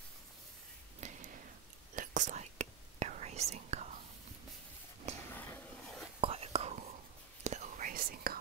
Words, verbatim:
Looks like a racing car. Quite a cool little racing car.